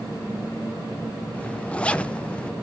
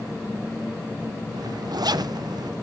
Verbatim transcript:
(no speech)